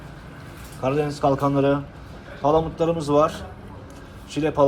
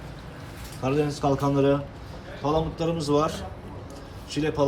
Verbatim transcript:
Karadeniz kalkanları, palamutlarımız var. Çile palamut.